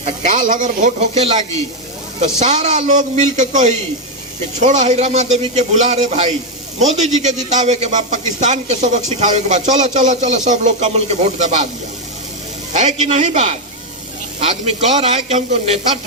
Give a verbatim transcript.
काल अगर वोट होके लागी तो सारा लोग मिल के कही कि छोड़ा है रमा देवी के भुला रे भाई, मोदी जी के जितावे के बाद पाकिस्तान के सबक सिखावे के बाद चलो चलो चलो सब लोग कमल के वोट दबा दिया। है कि नहीं बात? आदमी कह रहा है कि हमको नेता